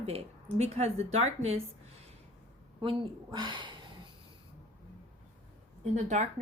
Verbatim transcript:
it, because the darkness, when you, in the darkness,